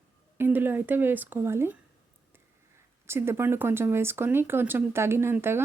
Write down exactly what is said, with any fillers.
ఇందులో అయితే వేసుకోవాలి. చింతపండు కొంచెం వేసుకొని కొంచెం తగినంతగా